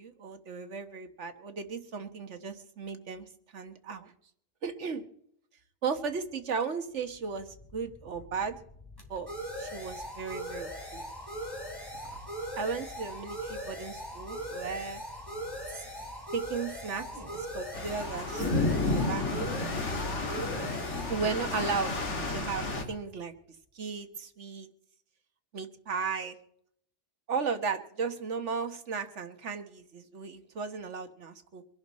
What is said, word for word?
you, or they were very, very bad, or they did something that just made them stand out? Well, for this teacher, I won't say she was good or bad, but she was very, very good. I went to a military boarding school where taking snacks is considered as we're not allowed to have things like biscuits, sweets, meat pie, all of that. Just normal snacks and candies is we- it wasn't allowed in our school.